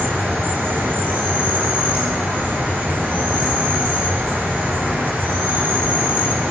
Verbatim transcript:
(no speech)